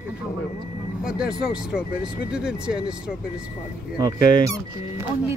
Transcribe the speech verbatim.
But there's no strawberries. We didn't see any strawberries farm here. Okay. Okay. Only